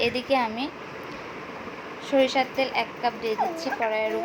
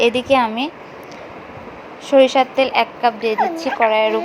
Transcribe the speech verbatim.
এদিকে আমি সরিষার তেল এক কাপ দিয়ে দিচ্ছি কড়াইয়ের